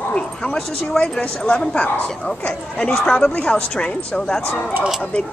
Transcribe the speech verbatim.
Sweet. How much does he weigh? Did I say eleven pounds? Yeah. Okay. And he's probably house trained, so that's a, a, a big